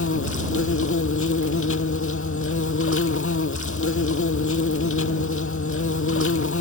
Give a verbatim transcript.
(no speech)